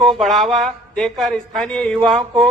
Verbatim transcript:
को बढ़ावा देकर स्थानीय युवाओं को